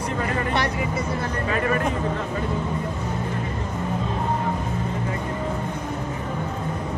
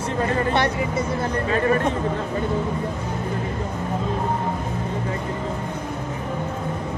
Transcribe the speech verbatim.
पाँच घंटे से मैंने